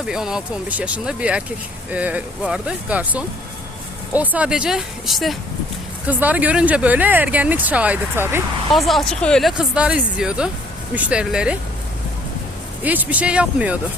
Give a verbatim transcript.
Bir on altı on beş yaşında bir erkek e, vardı, garson. O sadece işte kızları görünce böyle ergenlik çağıydı tabii. Ağzı açık öyle kızları izliyordu, müşterileri. Hiçbir şey yapmıyordu.